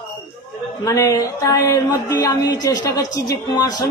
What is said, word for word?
মানে তার মধ্যে আমি চেষ্টা করছি যে কুমার